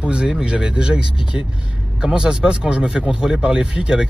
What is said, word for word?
posé, mais que j'avais déjà expliqué. Comment ça se passe quand je me fais contrôler par les flics avec